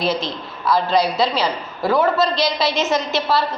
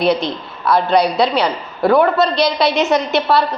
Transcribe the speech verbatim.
હતી. આ ડ્રાઈવ દરમિયાન રોડ પર ગેરકાયદેસર રીતે પાર્ક